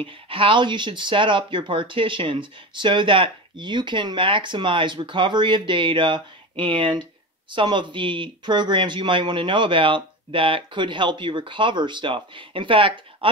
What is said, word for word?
how you should set up your partitions so that you can maximize recovery of data and some of the programs you might want to know about that could help you recover stuff. In fact,